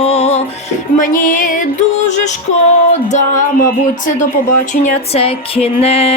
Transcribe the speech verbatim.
Мені дуже шкода, мабуть, це до побачення, це кінець.